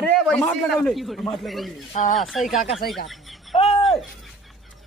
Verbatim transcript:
हा सही काका सही काका